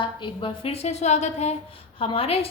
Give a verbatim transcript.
एक बार फिर से स्वागत है हमारे